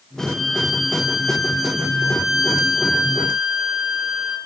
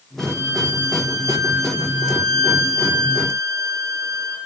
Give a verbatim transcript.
(no speech)